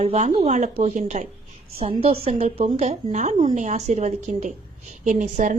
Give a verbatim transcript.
வாழ்வாங்கு வாழப் போகின்றாய். சந்தோஷங்கள் பொங்க நான் உன்னை ஆசீர்வதிக்கின்றேன். என்னை சரண